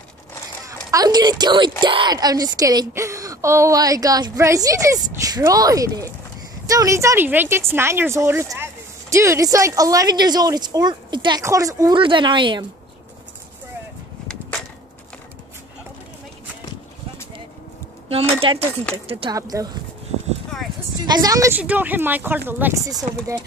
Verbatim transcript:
I'm gonna kill my dad! I'm just kidding. Oh my gosh, Bryce, you destroyed it. Don't, it's not even rigged. It's nine years old. It's, dude, it's like eleven years old. It's or, that car is older than I am. No, my dad doesn't take the top, though. All right, let's do As long as you don't hit my car, the Lexus over there.